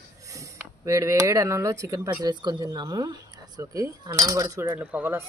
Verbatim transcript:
వేడి వేడి అన్నంలో చికెన్ పచ్చడి వేసుకొని తిన్నాము. అసలుకి అన్నం కూడా చూడండి పొగలు